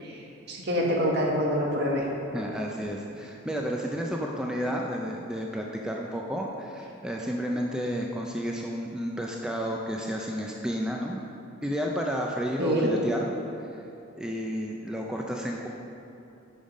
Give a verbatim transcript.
Así que ya te contaré cuando lo pruebe. Así es. Mira, pero si tienes oportunidad de, de practicar un poco, eh, simplemente consigues un, un pescado que sea sin espina, ¿no? Ideal para freír o Sí, filetear y lo cortas en